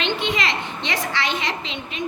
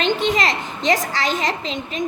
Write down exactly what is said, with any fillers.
Drawing की है? Yes I have painted